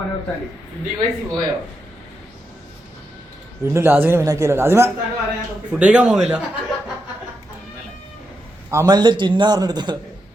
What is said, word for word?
വീണ്ടും ലാസിമിനെ വിനാക്കിയല്ലോ. ലാസിമ ഫുഡ് കഴിക്കാൻ പോകുന്നില്ല. അമലിന്റെ ടിന്നാറിനെടുത്തോ.